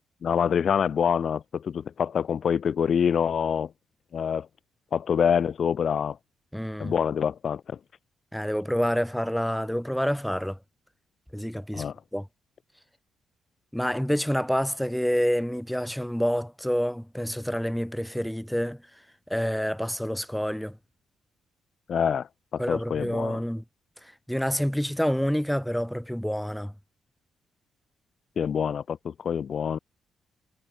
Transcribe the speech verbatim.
La matriciana è buona, soprattutto se fatta con poi pecorino, eh, fatto bene sopra, è Mm. buona devastante. Eh, devo provare a farla, devo provare a farlo, così capisco un Ah, po'. Ma invece una pasta che mi piace un botto, penso tra le mie preferite, è la pasta allo scoglio. eh, pasta Quella allo scoglio è proprio buona. mm, di una semplicità unica, però proprio buona. Sì, è buona, pasta allo scoglio è buona.